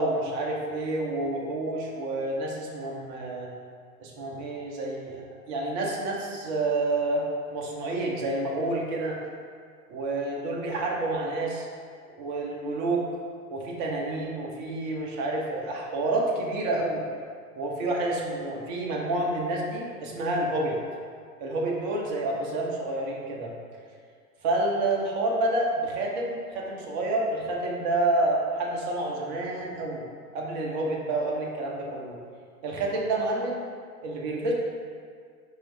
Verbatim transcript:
ومش عارف إيه ووحوش وناس اسمهم اسمهم إيه زي يعني ناس ناس آه، مصنوعين زي المغول كده، ودول بيحاربوا مع ناس والملوك، وفي تنانين وفي مش عارف حوارات كبيرة قوي. وفي واحد اسمه في مجموعة من الناس دي اسمها الهوبيت. الهوبيت دول زي أقزام صغيرين كده. فالحوار بدأ بخاتم خاتم صغير. الخاتم ده حد صنعه زمان قوي قبل الهوبيت بقى وقبل الكلام ده كله. الخاتم ده معلم اللي بيلبسه